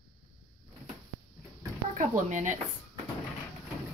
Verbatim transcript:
for a couple of minutes.